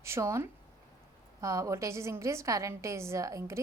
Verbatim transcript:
shown. Uh, voltage is increased, current is uh, increased.